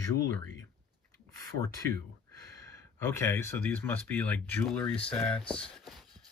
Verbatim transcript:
jewelry for two. Okay, so these must be like jewelry sets.